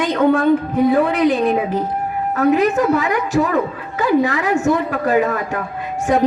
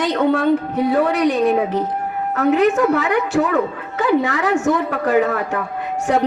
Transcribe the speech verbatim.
नई उमंग हिलोरे लेने लगी। अंग्रेजों भारत छोड़ो का नारा जोर पकड़ रहा था। सब